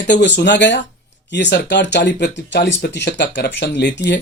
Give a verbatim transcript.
कहते हुए सुना गया कि ये सरकार चालीस प्रतिशत का करप्शन लेती है।